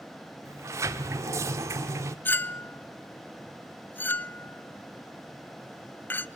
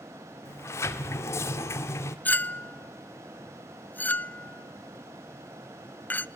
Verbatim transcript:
(no speech)